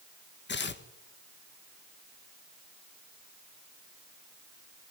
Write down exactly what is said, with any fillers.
(no speech)